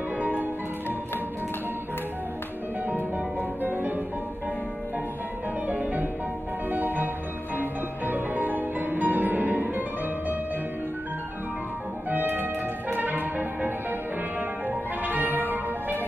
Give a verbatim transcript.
(no speech)